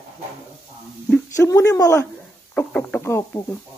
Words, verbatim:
Duh, semua nih malah tok tok tok kopo.